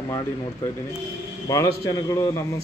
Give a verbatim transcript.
ಮಾಡಿ ನೋಡ್ತಾ ಇದ್ದೀನಿ. ಭಾಳಷ್ಟು ಜನಗಳು ನಮ್ಮ